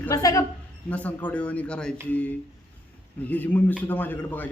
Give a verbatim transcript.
बसा गप. नसन कवडेवाणी करायची. हिची मम्मी सुद्धा माझ्याकडे बघायची.